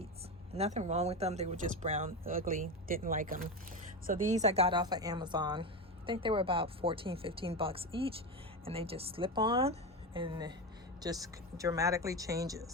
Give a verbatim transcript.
Nothing wrong with them. They were just brown, ugly, didn't like them. So these I got off of Amazon. I think they were about fourteen, fifteen bucks each, and they just slip on and just dramatically changes.